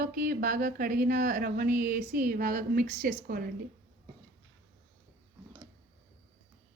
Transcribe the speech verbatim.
లోకి బాగా కడిగిన రవ్వని వేసి బాగా మిక్స్ చేసుకోవాలండి.